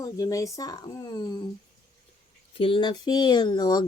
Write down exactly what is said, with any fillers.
Di may sa, mm, feel na feel. Huwag